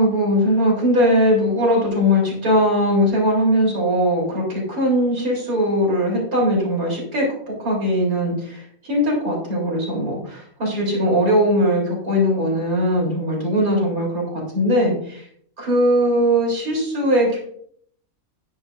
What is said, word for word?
아이고 세상에. 근데 누구라도 정말 직장 생활하면서 그렇게 큰 실수를 했다면 정말 쉽게 극복하기는 힘들 것 같아요. 그래서 뭐 사실 지금 어려움을 겪고 있는 거는 정말 누구나 정말 그럴 것 같은데 그 실수의